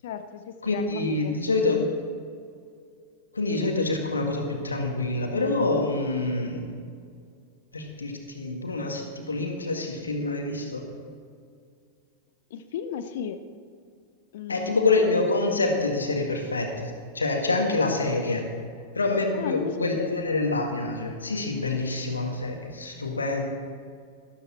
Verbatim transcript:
Certo, sì, sì, ha proprio Quindi di senso. solito quindi di solito cerco una cosa più tranquilla, però, mhmm, per dirti, Bruna, sì, tipo Limitless, il film l'hai visto? Il film sì, È tipo quello è il mio mhmm, concept di serie perfetta, s cioè c'è anche la serie, però a me ah, non lo proprio quel sapevo. genere là piace. Sì, sì, bellissima la serie, stupenda.